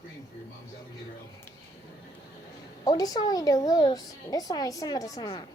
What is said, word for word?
Oh, this only the little. This only some of the songs.